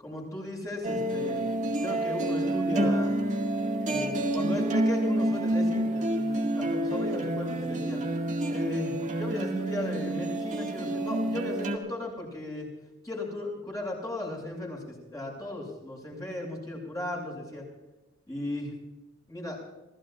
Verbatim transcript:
como tú dices, este, creo que uno estudia, cuando es pequeño uno suele decir, a mi sobrino recuerdo que decía, eh, yo voy a estudiar eh, medicina, quiero decir, no, yo voy a ser doctora porque quiero curar a todas las enfermas, a todos los enfermos, quiero curarlos, decía. Y mira,